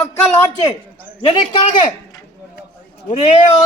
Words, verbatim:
மக்கள் ஆட்சி எதற்காக ஒரே